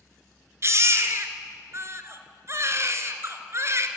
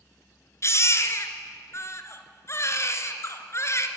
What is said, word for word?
(no speech)